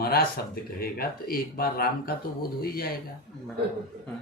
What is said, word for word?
हमारा शब्द कहेगा तो एक बार राम का तो बोध हो ही जाएगा।